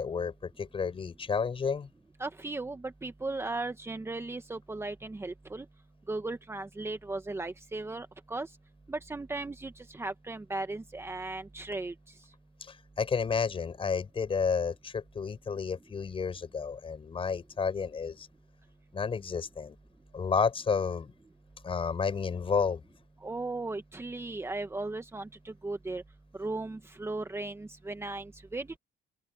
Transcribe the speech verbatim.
were particularly challenging? A few, but people are generally so polite and helpful. Google Translate was a lifesaver, of course, but sometimes you just have to embarrass and trades. I can imagine. I did a trip to Italy a few years ago, and my Italian is non existent. Lots of uh, miming involved. Oh, Italy! I've always wanted to go there. Rome, Florence, Venice. Where did